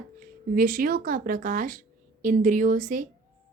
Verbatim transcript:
विषयों का प्रकाश इंद्रियों से